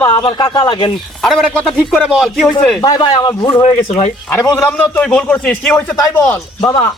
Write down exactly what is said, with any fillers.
আব্বা আবার কাকা লাগেন। আরে বেটা কথা ঠিক করে বল, কি হইছে? ভাই ভাই আমার ভুল হয়ে গেছে ভাই। আরে বুঝলাম না, তুই ভুল করছিস, কি হইছে তাই বল। বাবা